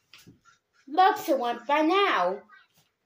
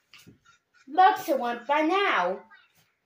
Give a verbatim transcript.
Mobster went by now.